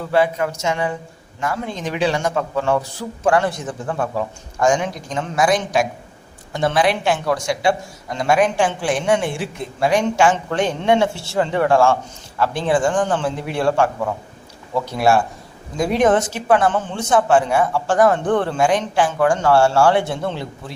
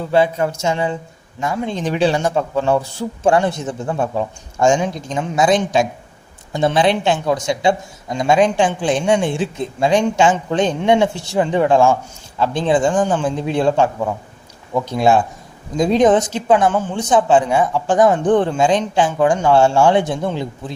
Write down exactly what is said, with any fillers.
Back our channel. நாம் இன்றைக்கி இந்த வீடியோவில் என்ன பார்க்க போகிறோம்னா ஒரு சூப்பரான விஷயத்தை பற்றி தான் பார்க்க போகிறோம். அது என்னென்னு கேட்டிங்கன்னா மெரைன் டேங்க். அந்த மெரைன் டேங்கோட செட்டப், அந்த மெரைன் டேங்க்குள்ளே என்னென்ன இருக்குது, மெரைன் டேங்க்குள்ளே என்னென்ன ஃபிஷ் வந்து விடலாம் அப்படிங்கிறத தான் நம்ம இந்த வீடியோவில் பார்க்க போகிறோம். ஓகேங்களா? இந்த வீடியோவை ஸ்கிப் பண்ணாமல் முழுசாக பாருங்கள். அப்போ தான் வந்து ஒரு மெரைன் டேங்கோட நாலேஜ் வந்து உங்களுக்கு புரியும்.